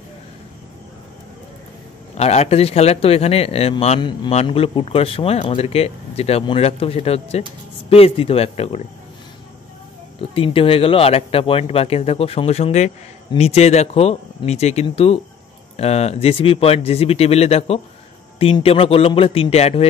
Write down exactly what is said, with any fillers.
আর আরেকটা জিনিস খেয়াল রাখতে হবে, এখানে মান মানগুলো পুট করার সময় আমাদেরকে যেটা মনে রাখতে হবে সেটা হচ্ছে স্পেস দিতে হবে একটা করে। তো তিনটে হয়ে গেল, আর একটা পয়েন্ট বাকি আছে দেখো, সঙ্গে সঙ্গে নিচে দেখো, নিচে কিন্তু জেসিবি পয়েন্ট জেসিবি টেবিলে দেখো তিনটে আমরা করলাম বলে তিনটে অ্যাড হয়ে